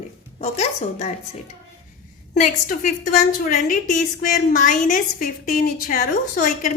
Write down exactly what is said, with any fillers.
Okay, so that's it. Next fifth one చూడండి, tea square minus fifteen ఇచ్చారు. So ఇక్కడ